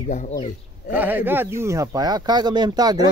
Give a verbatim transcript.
Olha. Carregadinho, rapaz. A carga mesmo tá grande.